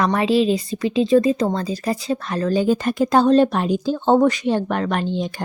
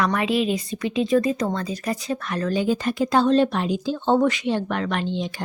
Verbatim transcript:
আমার এই রেসিপিটি যদি তোমাদের কাছে ভালো লেগে থাকে তাহলে বাড়িতে অবশ্যই একবার বানিয়ে খাও।